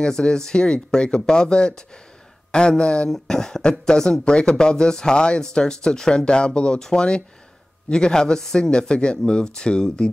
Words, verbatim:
as it is here, you break above it, and then it doesn't break above this high and starts to trend down below twenty, you could have a significant move to the